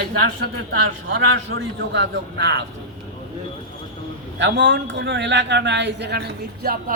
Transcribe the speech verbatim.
যার সাথে তার সরাসরি যোগাযোগ না আছে, এমন কোন এলাকা নাই যেখানে মির্জা